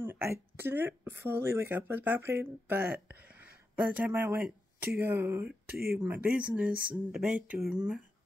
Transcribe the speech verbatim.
I didn't fully wake up with back pain, but by the time I went to go to my business in the bedroom,